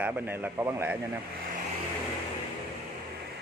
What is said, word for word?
Bên này là có bán lẻ nha anh em.